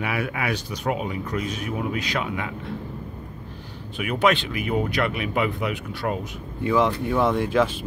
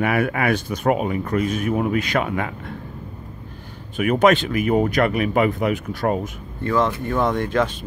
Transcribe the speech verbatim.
As, as the throttle increases, you want to be shutting that. So you're basically you're juggling both of those controls. You are you are the adjustment.